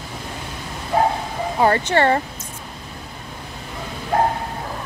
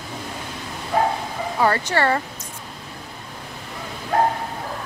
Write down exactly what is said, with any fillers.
Archer.